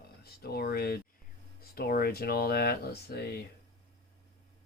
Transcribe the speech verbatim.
storage, storage and all that. Let's see.